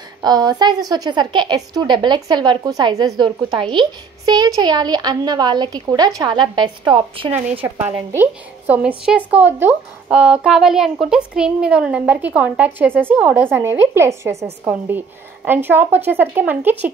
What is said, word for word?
Sizes వచ్చేసరికి yes to double XL వరకు sizes దొరుకుతాయి. సేల్ చేయాలి అన్న వాళ్ళకి కూడా చాలా బెస్ట్ ఆప్షన్ అనే చెప్పాలండి. సో మిస్ చేసుకోవద్దు. కావాలి అనుకుంటే స్క్రీన్ మీద ఉన్న నెంబర్కి కాంటాక్ట్ చేసేసి ఆర్డర్స్ అనేవి ప్లేస్ చేసేసుకోండి. అండ్ షాప్ వచ్చేసరికి మనకి చిక్